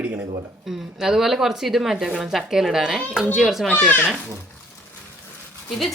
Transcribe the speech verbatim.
ഇതുപോലെ അതുപോലെ കുറച്ച് ഇത് മാറ്റി വെക്കണം, ചക്കയിലിടാനേ. ഇഞ്ചി കുറച്ച് മാറ്റി വെക്കണേ. ഇത്